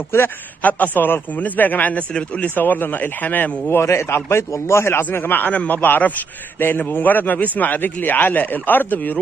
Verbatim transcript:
وكده هبقى اصورها لكم. بالنسبه يا جماعه الناس اللي بتقول لي صور لنا الحمام وهو راقد على البيض، والله العظيم يا جماعه انا ما بعرفش، لان بمجرد ما بيسمع رجلي على الارض بيروح